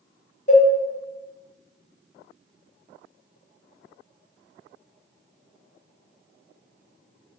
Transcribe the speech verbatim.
(no speech)